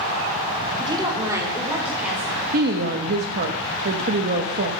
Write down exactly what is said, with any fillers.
If you don't mind, we'd love to pass out. He enjoyed his part, but pretty well full.